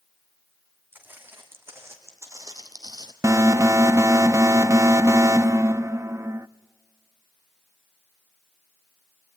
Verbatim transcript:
(no speech)